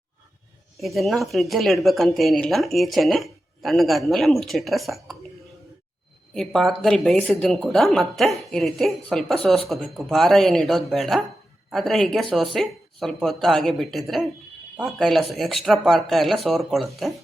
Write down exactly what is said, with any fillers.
ಇದನ್ನು ಫ್ರಿಜ್ಜಲ್ಲಿ ಇಡಬೇಕಂತೇನಿಲ್ಲ, ಈಚೆನೆ ತಣ್ಣಗಾದ್ಮೇಲೆ ಮುಚ್ಚಿಟ್ರೆ ಸಾಕು. ಈ ಪಾಕದಲ್ಲಿ ಬೇಯಿಸಿದ್ದನ್ನು ಕೂಡ ಮತ್ತೆ ಈ ರೀತಿ ಸ್ವಲ್ಪ ಸೋಸ್ಕೋಬೇಕು. ಭಾರ ಏನು ಇಡೋದು ಬೇಡ, ಆದರೆ ಹೀಗೆ ಸೋಸಿ ಸ್ವಲ್ಪ ಹೊತ್ತು ಹಾಗೆ ಬಿಟ್ಟಿದ್ರೆ ಪಾಕ ಎಲ್ಲ ಎಕ್ಸ್ಟ್ರಾ ಪಾಕ ಎಲ್ಲ ಸೋರ್ಕೊಳ್ಳುತ್ತೆ.